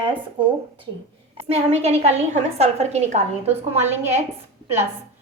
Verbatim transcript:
S O three. इसमें हमें क्या निकालनी है, हमें सल्फर की निकालनी है, तो उसको मान लेंगे एक्स प्लस